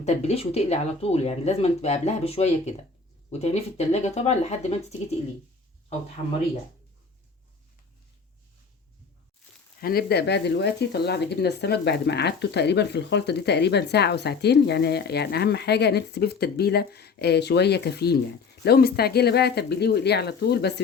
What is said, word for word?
متبليش وتقلي على طول، يعني لازم تبقى قبلها بشويه كده وتعينيه في التلاجة طبعا لحد ما انت تيجي تقليه او تحمريه يعني. هنبدا بقى دلوقتي. طلعنا جبنا السمك بعد ما قعدته تقريبا في الخلطه دي تقريبا ساعه او ساعتين، يعني يعني اهم حاجه ان انت تسيبيه في التتبيله آه شويه كافيين، يعني لو مستعجله بقى تبليه واقليه على طول، بس